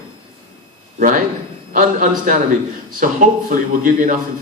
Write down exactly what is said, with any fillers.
Right? Un understand me. So hopefully we'll give you enough information.